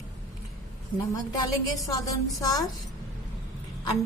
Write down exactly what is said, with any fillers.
नमक डालेंगे स्वाद अनुसार।